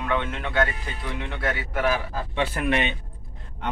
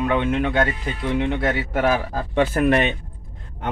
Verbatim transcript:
আমরা অন্যান্য গাড়ির থেকে অন্যান্য গাড়ির তারা আট পার্সেন্ট নেয়।